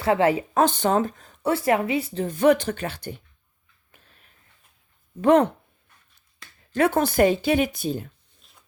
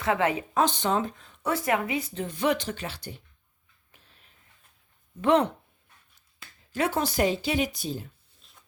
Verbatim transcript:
travaillent ensemble au service de votre clarté. Bon, le conseil, quel est-il ?